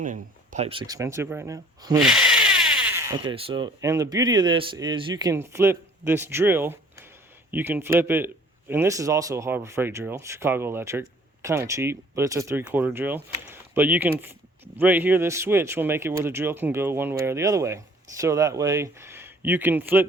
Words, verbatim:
and pipe's expensive right now. Okay, so, and the beauty of this is you can flip this drill. You can flip it, and this is also a Harbor Freight drill, Chicago Electric. Kind of cheap, but it's a three-quarter drill. But you can, right here, this switch will make it where the drill can go one way or the other way. So that way you can flip